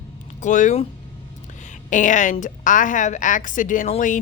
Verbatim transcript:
glue, and I have accidentally